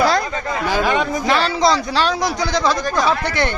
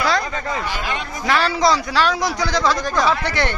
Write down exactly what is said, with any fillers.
নারায়ণগঞ্জ নারায়ণগঞ্জ চলে যাবে হযরতপুর হাট থেকে।